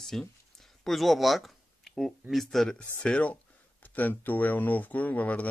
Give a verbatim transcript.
Sim. Depois o Oblak, o mister Zero, portanto é o novo guarda